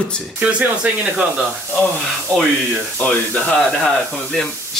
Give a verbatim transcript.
Ska vi se om sängen är skön då? Oh, oj, oj, det här, det här kommer bli en